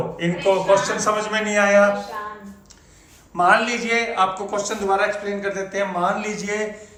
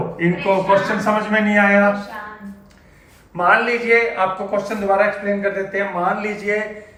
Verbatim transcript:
इनको क्वेश्चन समझ में नहीं आया। मान लीजिए, आपको क्वेश्चन दोबारा एक्सप्लेन कर देते हैं। मान लीजिए